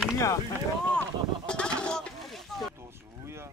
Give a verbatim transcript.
呀！读书呀。